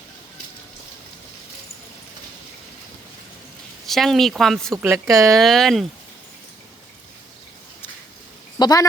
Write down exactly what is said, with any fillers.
ช่างมีความสุขเหลือเกินบ่พา